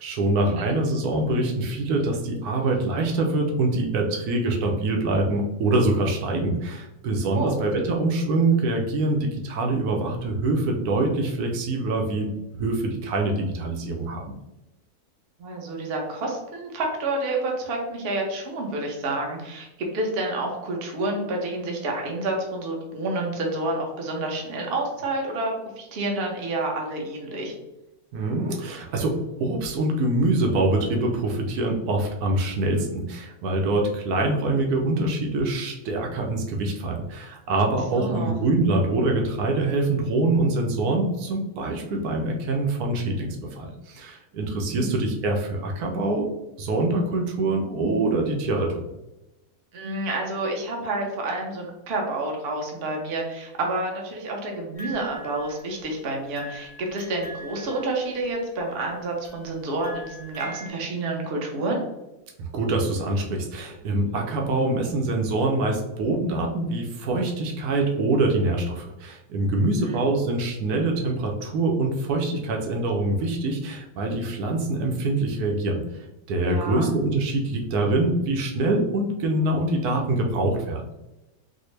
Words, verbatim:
Schon nach einer Saison berichten viele, dass die Arbeit leichter wird und die Erträge stabil bleiben oder sogar steigen. Besonders Oh, bei Wetterumschwüngen reagieren digitale überwachte Höfe deutlich flexibler wie Höfe, die keine Digitalisierung haben. also dieser Kostenfaktor, der überzeugt mich ja jetzt schon, würde ich sagen. Gibt es denn auch Kulturen, bei denen sich der Einsatz von so Drohnen und Sensoren auch besonders schnell auszahlt oder profitieren dann eher alle ähnlich? Mhm. Also Obst- und Gemüsebaubetriebe profitieren oft am schnellsten, weil dort kleinräumige Unterschiede stärker ins Gewicht fallen. Ach Aber auch im so. Grünland oder Getreide helfen Drohnen und Sensoren, zum Beispiel beim Erkennen von Schädlingsbefall. Interessierst du dich eher für Ackerbau, Sonderkulturen oder die Tierhaltung? Hm, also ich habe halt vor allem so 'n Ackerbau draußen bei mir, aber natürlich auch der Gemüseanbau ist wichtig bei mir. Gibt es denn große Unterschiede jetzt beim Einsatz von Sensoren in diesen ganzen verschiedenen Kulturen? Gut, dass du es ansprichst. Im Ackerbau messen Sensoren meist Bodendaten wie Feuchtigkeit oder die Nährstoffe. Im Mhm. Gemüsebau sind schnelle Temperatur- und Feuchtigkeitsänderungen wichtig, weil die Pflanzen empfindlich reagieren. Der Ja. größte Unterschied liegt darin, wie schnell und genau die Daten gebraucht werden.